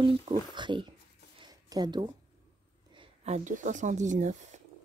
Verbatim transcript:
Coffret cadeau à deux euros soixante-dix-neuf.